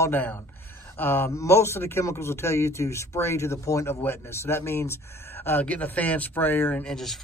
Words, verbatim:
down. Um, most of the chemicals will tell you to spray to the point of wetness. So that means uh, getting a fan sprayer and, and just